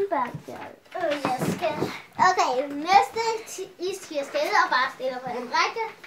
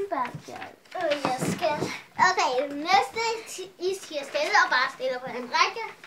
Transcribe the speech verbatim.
Backyard. Oh, jeg skal. Okay, næste I skal stille og bare stille på en række.